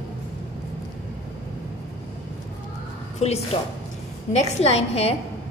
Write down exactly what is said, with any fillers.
Full stop. Next line है